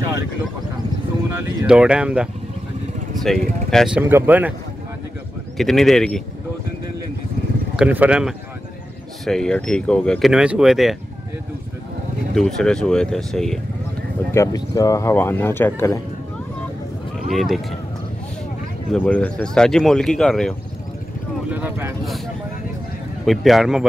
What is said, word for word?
चार किलो पक्का सून वाली है। दो टाइम दा सही है। इस टाइम गब्बन है? हाँ जी गब्बन। कितनी देर की? दो तीन दिन लेंदी सून। कन्फर्म है? हाँ जी। सही है, ठीक हो गया। कितने सूए थे? ये दूसरे दूसरे सूए थे। सही है। और क्या अब इसका हवाना चेक करें, ये देखें ज़बरदस्त है। साजी मोल की कर रहे हो? कोई प्यार में